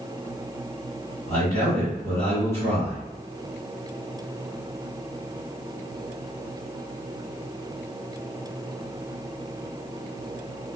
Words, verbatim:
I doubt it, but I will try.